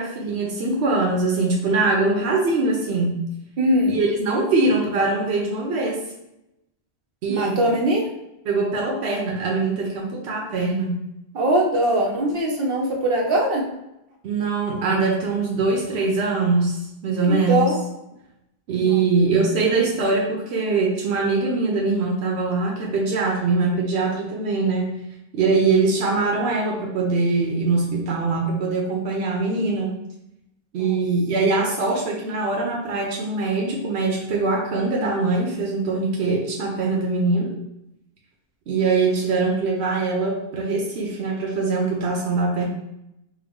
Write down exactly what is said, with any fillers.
a filhinha de cinco anos, assim, tipo, na água, um rasinho, assim. E Hum, eles não viram, pegaram veio de uma vez. E matou a menina? pegou pela perna. A menina teve que amputar a perna. Ô, dó, não vi isso não, foi por agora? Não, ah, deve ter uns dois, três anos, mais ou Que dó. menos. E eu sei da história porque tinha uma amiga minha da minha irmã que tava lá, que é pediatra, minha irmã é pediatra também, né? E aí eles chamaram ela para poder ir no hospital lá, para poder acompanhar a menina. E, e Nossa. aí a sorte foi que na hora na praia tinha um médico, o médico pegou a canga da mãe, fez um torniquete na perna da menina. E aí eles tiveram que levar ela para Recife, né, para fazer a amputação da perna.